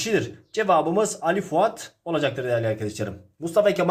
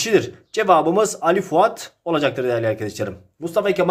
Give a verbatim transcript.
Cevabımız Ali Fuat olacaktır değerli arkadaşlarım. Mustafa Kemal